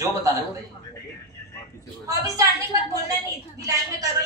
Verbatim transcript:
जो बताना है। अभी स्टार्टिंग मत बोलना, नहीं लाइन में करो।